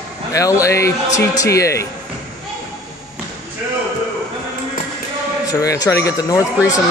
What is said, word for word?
L A T T A. So we're going to try to get the North Greece and